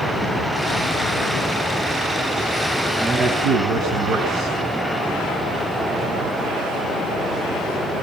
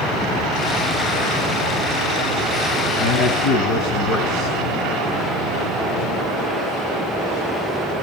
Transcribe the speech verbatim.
And that's you, Wilson Grace.